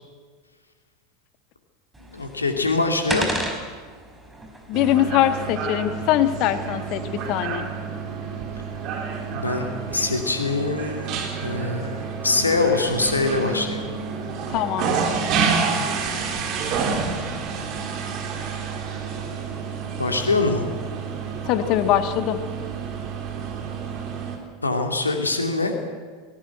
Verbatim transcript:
Okey, kim başlıyor? Birimiz harf seçelim. Sen istersen seç bir tane. Ben seçeyim. S olsun, S ile başlayalım. Tamam. Başlıyor mu? Tabii tabii başladım. Tamam, söyle isim ne?